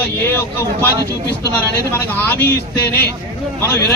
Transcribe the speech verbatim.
ఏ ఒక్క ఉపాధి చూపిస్తున్నారు అనేది మనకు హామీ ఇస్తేనే మనం